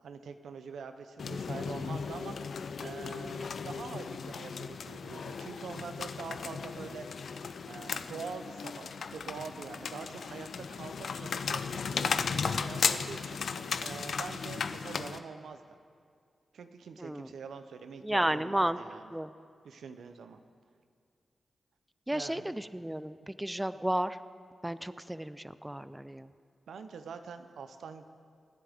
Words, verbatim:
hani teknoloji veya vesileye sahip olmazdı ama e, daha ayrıca çünkü onlarda daha fazla böyle e, doğal bir sabah, işte doğal bir yer, daha çok hayatta kalmak için e, bence bize yalan olmazdı. Çünkü kimse hmm. kimseye yalan söylemeye yani mantıklı yani, düşündüğün zaman. Ya evet. Şey de düşünüyorum. Peki Jaguar, ben çok severim Jaguar'ları ya. Bence zaten aslan